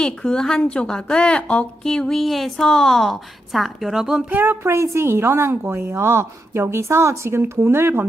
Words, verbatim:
그 한 조각을 얻기 위해서 자, 여러분 paraphrasing 일어난 거예요. 여기서 지금 돈을 번